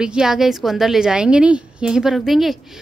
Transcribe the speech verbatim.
कि आ गया, इसको अंदर ले जाएंगे नहीं, यहीं पर रख देंगे